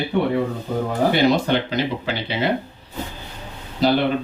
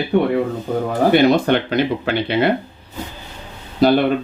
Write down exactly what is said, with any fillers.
ஒரே ஒரு முப்பது ரூபா தான். வேணுமோ செலக்ட் பண்ணி புக் பண்ணிக்கோங்க. நல்ல ஒரு